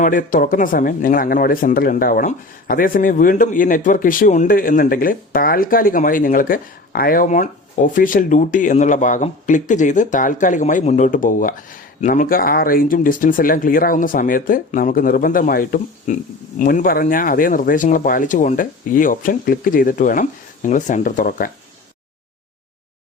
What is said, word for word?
അംഗൻവാടി തുറക്കുന്ന സമയം നിങ്ങൾ അംഗൻവാടി സെന്ററിൽ ഉണ്ടാവണം. അതേസമയം വീണ്ടും ഈ നെറ്റ്വർക്ക് ഇഷ്യൂ ഉണ്ട് എന്നുണ്ടെങ്കിൽ താൽക്കാലികമായി നിങ്ങൾക്ക് I am on official duty എന്നുള്ള ഭാഗം ക്ലിക്ക് ചെയ്ത് താൽക്കാലികമായി മുന്നോട്ട് പോവുക. നമുക്ക് ആ റേഞ്ചും ഡിസ്റ്റൻസ് എല്ലാം ക്ലിയർ ആവുന്ന സമയത്ത് നമുക്ക് നിർബന്ധമായിട്ടും മുൻ പറഞ്ഞ അതേ നിർദ്ദേശങ്ങൾ പാലിച്ചുകൊണ്ട് ഈ ഓപ്ഷൻ ക്ലിക്ക് ചെയ്തിട്ട് വേണം നിങ്ങൾ സെന്റർ തുറക്കാൻ.